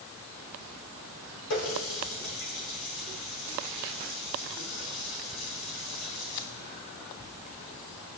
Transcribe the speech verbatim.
(no speech)